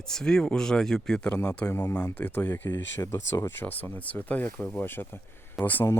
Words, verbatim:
Цвів уже Юпітер на той момент, і той, який ще до цього часу не цвіте, як ви бачите. В основному